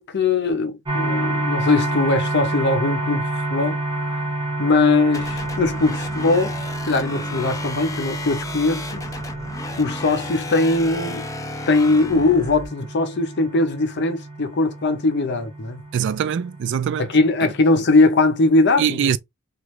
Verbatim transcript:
que não sei se tu és sócio de algum clube de futebol, mas nos clubes de futebol, se calhar em outros lugares também, que eu, que eu desconheço, os sócios têm, têm o, o voto dos sócios tem pesos diferentes de acordo com a antiguidade, não é? Exatamente, exatamente. Aqui, aqui não seria com a antiguidade. E, e